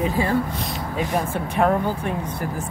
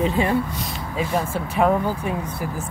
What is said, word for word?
him. They've done some terrible things to this